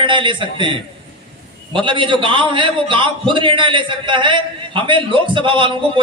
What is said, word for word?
निर्णय ले सकते हैं। मतलब ये जो गांव है वो गांव खुद निर्णय ले सकता है, हमें लोकसभा वालों को